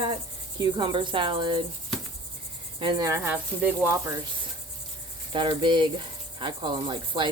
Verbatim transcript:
cucumber salad. And then I have some big Whoppers that are big. I call them like sliced